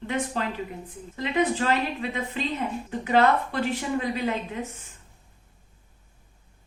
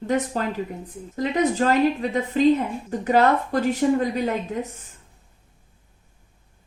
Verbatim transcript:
this point you can see. So let us join it with the free hand. The graph position will be like this.